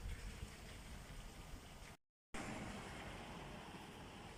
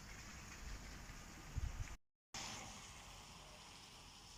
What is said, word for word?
(no speech)